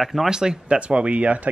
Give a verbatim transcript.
back nicely. That's why we uh, take